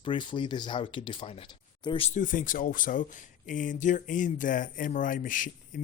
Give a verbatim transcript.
briefly, this is how we could define it. There's two things also, and they're in the M R I machine.